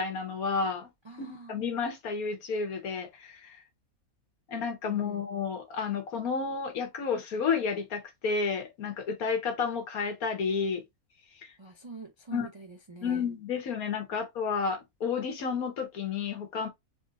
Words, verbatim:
たいなのは、なんか見ました、YouTube で。え、なんかもう、あの、この役をすごいやりたくて、なんか歌い方も変えたり、あ、そうそうみたいですね。うん、ですよね。なんかあとは、オーディションの時に他